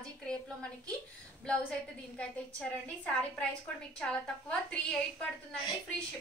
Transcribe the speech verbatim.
Crepe లో మనకి blouse అయితే దీనికైతే ఇచ్చారండి. సారీ ప్రైస్ కూడా మీకు చాలా తక్కువ త్రీ ఎయిట్ పడుతుందండి, ఫ్రీ షిప్.